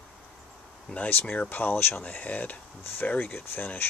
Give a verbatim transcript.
Nice mirror polish on the head. Very good finish.